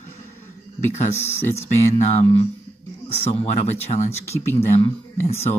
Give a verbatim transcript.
because it's been um, somewhat of a challenge keeping them, and so